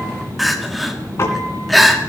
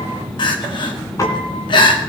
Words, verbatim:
(no speech)